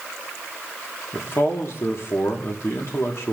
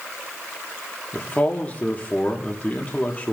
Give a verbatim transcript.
It follows, therefore, that the intellectual